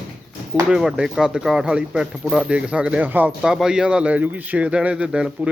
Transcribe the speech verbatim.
ਪੂਰੇ ਵੱਡੇ ਕੱਦ ਕਾਠ ਵਾਲੀ ਪਿੱਠ ਪੁੜਾ ਦੇਖ ਸਕਦੇ ਆ। ਹਫ਼ਤਾ ਬਾਈਆਂ ਦਾ ਲੈ ਜੂਗੀ, ਛੇ ਦਿਨ ਦੇ ਦਿਨ ਪੂਰੇ